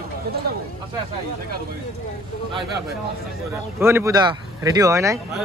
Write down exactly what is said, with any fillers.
ও নিপুদা ready হয় নাই?